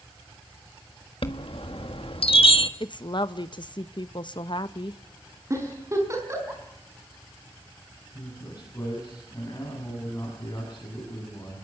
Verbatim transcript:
It's lovely to see people so happy. Hmm, let's place an animal we not we absolutely want.